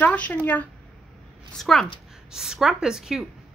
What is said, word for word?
Josh and ya. Scrump. Scrump is cute.